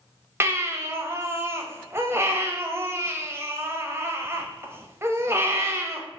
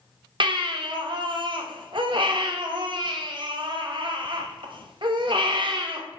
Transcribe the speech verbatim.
(no speech)